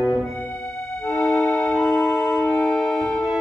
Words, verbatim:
(no speech)